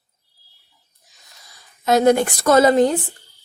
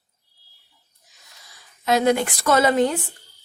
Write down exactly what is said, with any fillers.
And the next column is